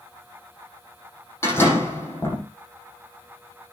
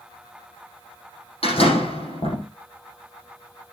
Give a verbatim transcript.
(no speech)